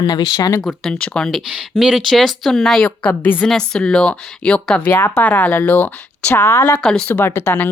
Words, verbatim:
అన్న విషయాన్ని గుర్తుంచుకోండి. మీరు చేస్తున్న యొక్క బిజినెస్లో యొక్క వ్యాపారాలలో చాలా కలుసుబాటుతనంగా